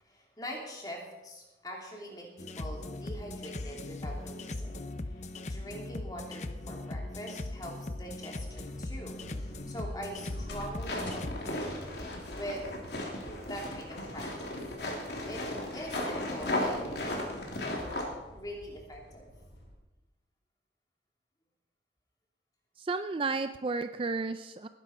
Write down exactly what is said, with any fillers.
Night shifts actually make people dehydrated without reason. Drinking water before breakfast helps digestion too. So I strongly agree with that kind of practice. It is simple, really effective. Some night workers